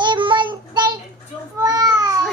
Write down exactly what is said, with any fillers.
Lemon take